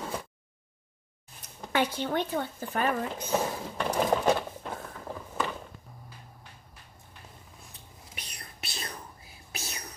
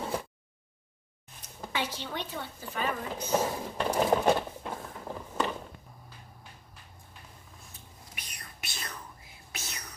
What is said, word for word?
I can't wait to watch the fireworks.